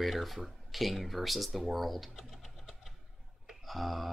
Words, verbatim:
for King versus the World. Uh,